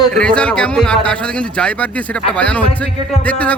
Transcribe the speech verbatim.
result কেমন আর তার সাথে কিন্তু জাইপার দিয়ে সেটআপটা বাজানো হচ্ছে, দেখতে